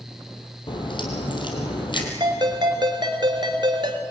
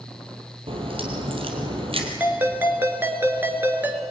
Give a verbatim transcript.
(no speech)